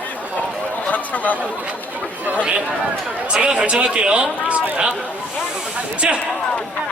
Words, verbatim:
네, 제가 결정할게요. 자, 자.